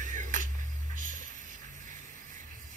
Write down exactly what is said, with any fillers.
(no speech)